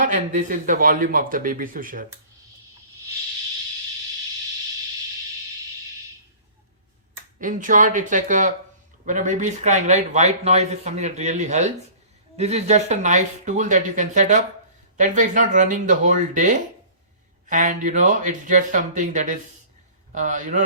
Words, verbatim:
And this is the volume of the baby Susher. In short, it's like a, when a baby is crying, right? White noise is something that really helps. This is just a nice tool that you can set up. That way it's not running the whole day. And you know, it's just something that is, uh, you know,